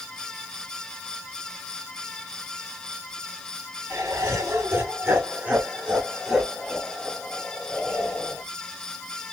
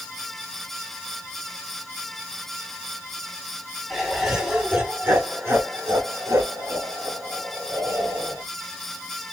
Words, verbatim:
(no speech)